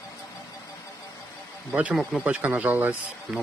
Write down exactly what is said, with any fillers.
Бачимо, кнопочка нажалась.